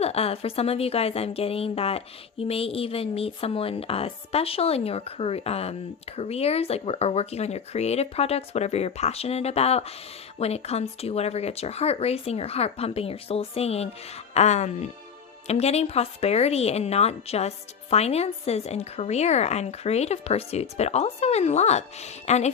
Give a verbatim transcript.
Uh, for some of you guys, I'm getting that you may even meet someone uh, special in your career, um, careers, like or working on your creative projects, whatever you're passionate about. When it comes to whatever gets your heart racing, your heart pumping, your soul singing, um, I'm getting prosperity in not just finances and career and creative pursuits, but also in love. And if